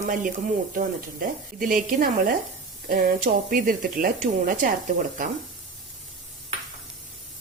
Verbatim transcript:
മല്ലിയൊക്കെ മൂത്ത് വന്നിട്ടുണ്ട്. ഇതിലേക്ക് നമ്മള് ചോപ്പ് ചെയ്തെടുത്തിട്ടുള്ള ട്യൂണ ചേർത്ത് കൊടുക്കാം.